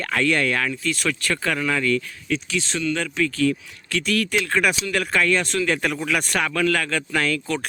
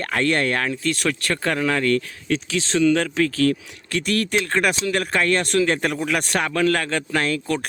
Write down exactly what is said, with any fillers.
आई आहे आणि ती स्वच्छ करणारी इतकी सुंदरपैकी, कितीही तेलकट असून द्या, काही असून द्या, त्याला कुठला साबण लागत नाही, कुठ